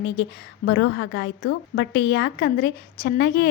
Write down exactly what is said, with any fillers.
ಮನೆಗೆ ಬರೋ ಹಾಗಾಯಿತು. ಬಟ್ ಯಾಕಂದರೆ ಚೆನ್ನಾಗೇ